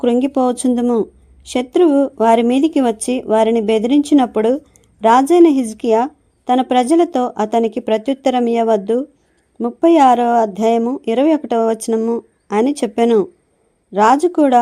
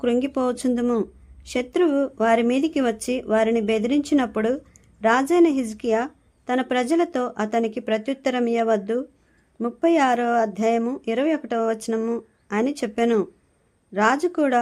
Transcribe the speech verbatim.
కృంగిపోవచ్చుందుము. శత్రువు వారి మీదికి వచ్చి వారిని బెదిరించినప్పుడు రాజైన హిజ్కియా తన ప్రజలతో అతనికి ప్రత్యుత్తరం ఇయ్యవద్దు. ముప్పై ఆరో అధ్యాయము ఇరవై ఒకటవ వచనము అని చెప్పెను. రాజు కూడా